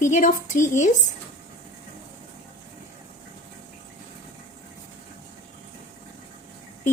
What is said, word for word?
period of three is